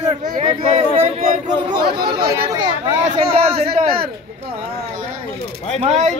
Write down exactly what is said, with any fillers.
centre centre